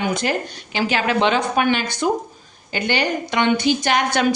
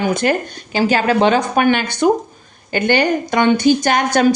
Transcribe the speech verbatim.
છે કેમ કે આપણે બરફ પણ નાખશું એટલે ત્રણથી ચાર ચમચી